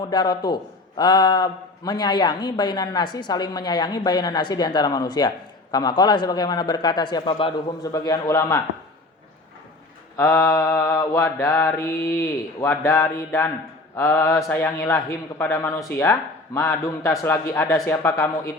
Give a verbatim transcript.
mudaratu uh, menyayangi bainan nasi, saling menyayangi bainan nasi di antara manusia. Kama qala sebagaimana berkata siapa ba'duhum sebagian ulama. Uh, wadari wadari dan uh, sayangilah him kepada manusia madum tas lagi ada siapa kamu itu